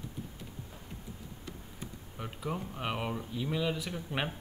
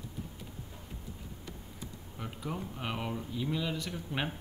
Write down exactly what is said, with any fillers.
.com or email address එකක් නැත්